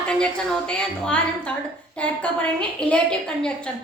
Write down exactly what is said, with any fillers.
Conjunction होते हैं तो आज हम थर्ड टाइप का पढ़ेंगे इलेटिव कंजक्शन।